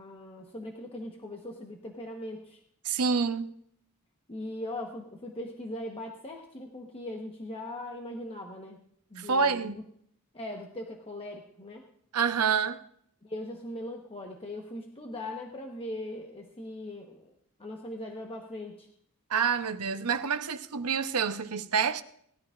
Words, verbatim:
sobre aquilo que a gente conversou sobre temperamentos. Sim. E ó, eu fui, fui pesquisar e bate certinho com o que a gente já imaginava, né? Foi? Do, é, do teu que é colérico, né? Aham. E eu já sou melancólica. E eu fui estudar, né, pra ver se a nossa amizade vai pra frente. Ah, meu Deus. Mas como é que você descobriu o seu? Você fez teste?